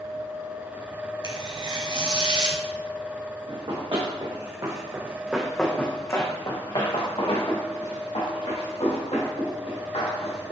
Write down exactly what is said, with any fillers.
(no speech)